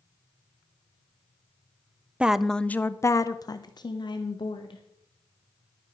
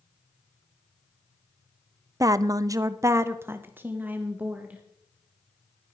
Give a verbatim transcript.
"Bad, Monsieur, bad," replied the king. "I am bored."